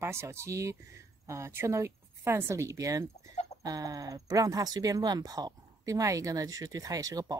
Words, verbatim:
把小鸡呃圈到fence里边，呃不让它随便乱跑。另外一个呢，就是对它也是个保